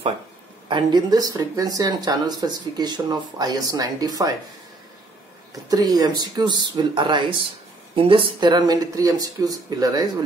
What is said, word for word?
Fine. And in this frequency and channel specification of I S ninety-five, the three M C Qs will arise. In this, there are many three M C Qs will arise.